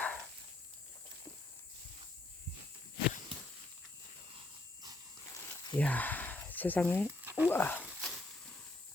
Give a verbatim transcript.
이야, 세상에. 우와.